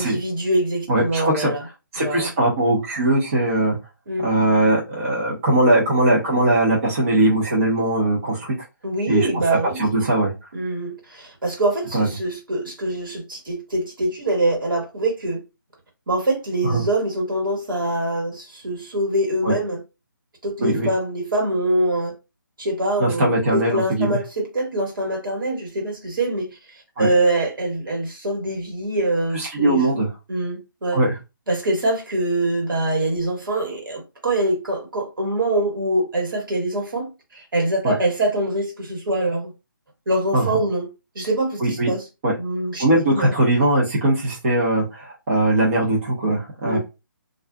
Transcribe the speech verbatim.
C'est individu ouais, je exactement, crois oh que là ça là. c'est plus Waouh. par rapport au Q E, c'est, heu Mmh. heu heu, comment la comment la comment la la personne elle est émotionnellement, heu, construite et je Oui, pense c'est à bah partir oui. de ça, ouais. Mmh mh. Parce qu'en fait, ce Ouais. ce ce que ce que je ce petit é cette petite étude, elle est elle a prouvé que, bah, en fait, Hein, les hein. hommes, ils ont tendance à se sauver Ouais. eux-mêmes plutôt que les Oui, oui. femmes. Les femmes ont, heu, je sais pas, ont «L'instinct peut maternel» entre l'instinct mat guillemets. c'est peut-être l'instinct maternel, je sais pas ce que c'est, mais, heu, Ouais. elles elles elles sauvent des vies, heu, Plus tous lié au les jours. monde. Mmh, ouais. Ouais. Parce qu'elles savent que, bah, il y a des enfants et heu, quand il y a les quand quand au moment où elles savent qu'il y a des enfants, elles atta Ouais. elles s'attendrissent que ce soit leurs leurs Hein, enfants hein. ou non. Je sais pas qu'est-ce qui Oui, se oui, passe. ouais. Mmh, je Ou sais pas même d'autres trop. êtres vivants, heu, c'est comme si c'était, heu heu, la mère de tout, quoi. Heu, Mmh.